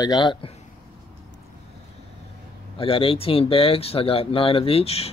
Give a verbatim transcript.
I got I got eighteen bags. I got nine of each.